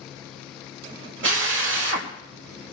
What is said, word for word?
(no speech)